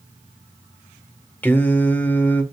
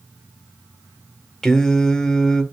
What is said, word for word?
Do